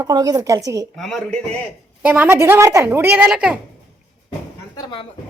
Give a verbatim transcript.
ಕರ್ಕೊಂಡು ಹೋಗಿದ್ರು ಕೆಲ್ಸಿಗೆ ಮಾಮ ರೂಢಿದೆ ಏ ಮಾಮ ದಿನ ಮಾಡ್ತಾರೆ ರೂಢಿ ಅದಲ್ಲಕ್ಕ ಅಂತಾರ ಮಾಮ